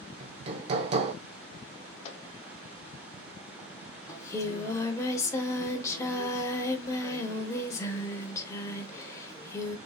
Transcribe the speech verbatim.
You are my sunshine, my only sunshine. You